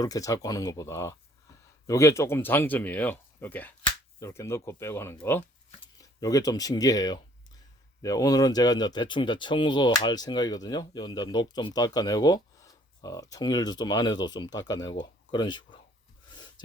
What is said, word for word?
이렇게 잡고 하는 것보다 요게 조금 장점이에요. 이렇게 이렇게 넣고 빼고 하는 거, 요게 좀 신기해요. 네, 오늘은 제가 이제 대충 이제 청소할 생각이거든요. 요 이제 녹 좀 닦아내고 어, 청률도 좀 안에도 좀 닦아내고 그런 식으로.